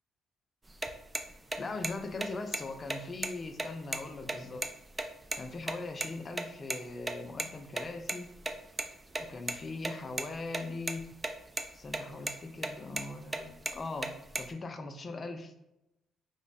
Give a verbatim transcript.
لا مش بتاعت الكراسي بس، هو كان في، استنى اقول لك بالظبط، كان في حوالي عشرين الف مقدم كراسي، وكان في حوالي، استنى احاول افتكر، اه آه، كان في بتاع خمستاشر الف